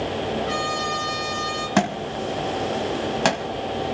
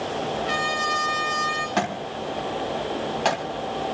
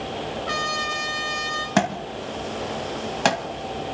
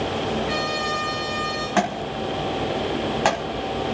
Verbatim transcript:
(no speech)